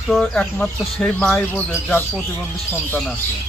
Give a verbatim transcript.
তো একমাত্র সেই মাই বোঝে যার প্রতিবন্ধী সন্তান আছে।